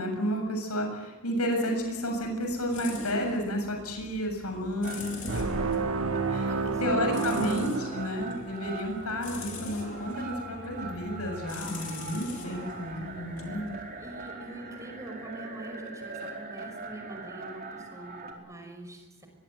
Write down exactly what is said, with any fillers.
Para uma pessoa interessante que são sempre pessoas mais velhas, né? Sua tia, sua mãe, que teoricamente, né, deveriam estar ali tomando conta das próprias vidas já, há muito tempo, né? E, e o incrível, com a minha mãe, eu já tinha essa conversa, minha madrinha é uma pessoa um pouco mais